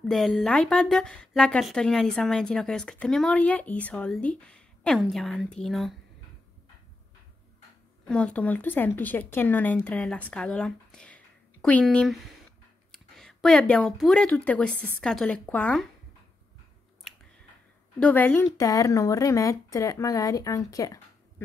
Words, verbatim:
dell'iPad, la cartolina di San Valentino che avevo scritto a mia moglie, i soldi e un diamantino. Molto molto semplice, che non entra nella scatola. Quindi poi abbiamo pure tutte queste scatole qua, dove all'interno vorrei mettere magari anche,